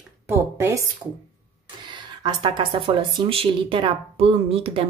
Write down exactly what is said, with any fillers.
Popescu. Asta ca să folosim și litera P mic de